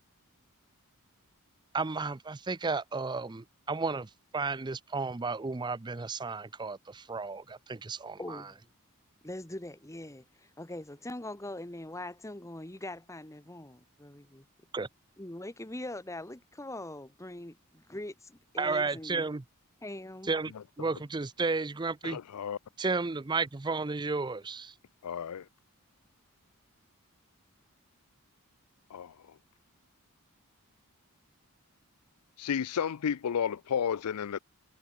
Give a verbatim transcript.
I'm, I I think I um I want to find this poem by Umar bin Hassan called "The Frog." I think it's Oh, online. let's do that. Yeah. Okay, so Tim gonna go, and then while Tim going, you gotta find that poem. So we can. Okay. You waking me up now. Look, come on, bring grits, All eggs, right, and Tim. ham. Tim, welcome to the stage, Grumpy. All right. Tim, the microphone is yours. All right. Uh, see, some people are the poison in the